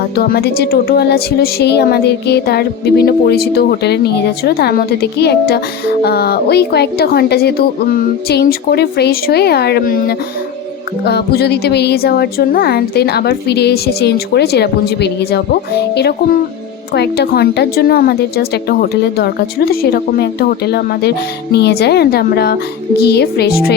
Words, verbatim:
তো আমাদের যে টোটোওয়ালা ছিল সেই আমাদেরকে তার বিভিন্ন পরিচিত হোটেলে নিয়ে যাচ্ছিলো। তার মধ্যে থেকেই একটা ওই কয়েকটা ঘন্টা যেহেতু চেঞ্জ করে ফ্রেশ হয়ে আর পুজো দিতে বেরিয়ে যাওয়ার জন্য, অ্যান্ড দেন আবার ফিরে এসে চেঞ্জ করে চেরাপুঞ্জি বেরিয়ে যাব, এরকম কয়েকটা ঘন্টার জন্য আমাদের জাস্ট একটা হোটেলের দরকার ছিল। তো সেরকমই একটা হোটেলে আমাদের নিয়ে যায়, অ্যান্ড আমরা গিয়ে ফ্রেশ